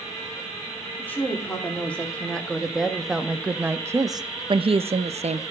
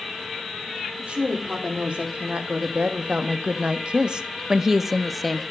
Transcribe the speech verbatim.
Surely Papa knows I cannot go to bed without my goodnight kiss when he is in the same